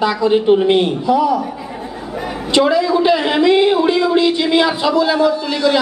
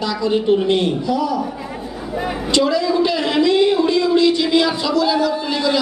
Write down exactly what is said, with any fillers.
ताको दी तुलमी हां चोड़े गुटे हेमी उड़ी उड़ी जिमी और सबले मोर तुली करी